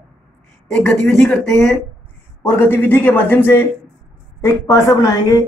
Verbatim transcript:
एक गतिविधि करते हैं और गतिविधि के माध्यम से एक पासा बनाएंगे।